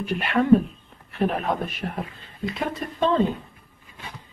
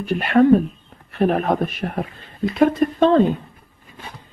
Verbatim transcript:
الحمل خلال هذا الشهر. الكرت الثاني